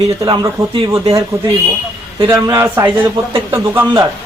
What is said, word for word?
তাহলে আমরা ক্ষতি হইব, দেহের ক্ষতি হইব। তো এটা আমরা চাই যে প্রত্যেকটা দোকানদার